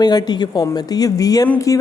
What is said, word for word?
Omega T के form में। तो ये वी एम की